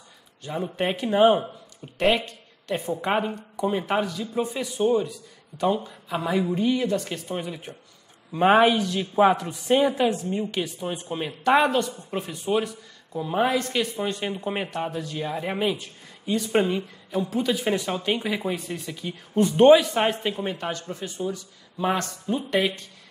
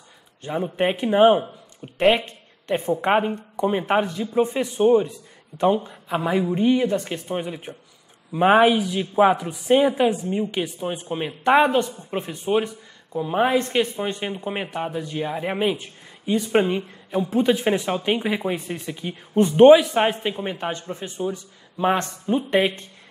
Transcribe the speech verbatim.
Já no T E C não. O T E C é focado em comentários de professores. Então, a maioria das questões, olha aqui, ó, mais de quatrocentas mil questões comentadas por professores, com mais questões sendo comentadas diariamente. Isso, para mim, é um puta diferencial, tenho que reconhecer isso aqui. Os dois sites têm comentários de professores, mas no T E C